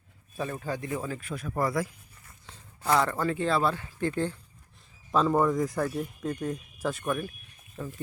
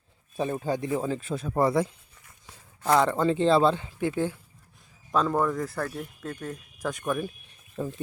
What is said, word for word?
চালে উঠা দিলে অনেক শসা পাওয়া যায়। আর অনেকেই আবার পেঁপে পানবড়দের সাইডে পেঁপে চাষ করেন এবং